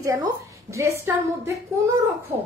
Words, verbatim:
যেন ড্রেসটার মধ্যে কোনো রকম